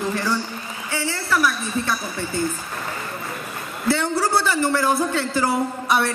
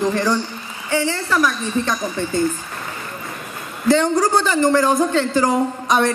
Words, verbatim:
produjeron en esta magnífica competencia. De un grupo tan numeroso que entró a ver